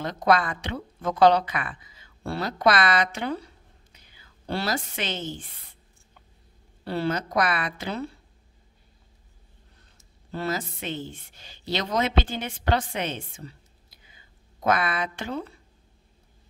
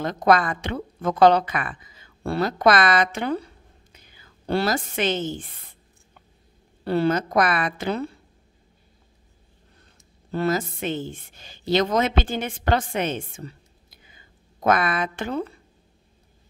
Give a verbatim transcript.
uma, quatro, vou colocar uma, quatro, uma, seis, uma, quatro, uma, seis. E eu vou repetindo esse processo. Quatro,